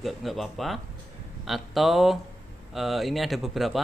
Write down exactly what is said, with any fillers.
nggak nggak apa-apa. Atau uh, ini ada beberapa